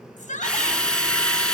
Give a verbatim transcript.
(no speech)